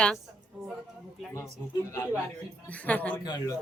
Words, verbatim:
का?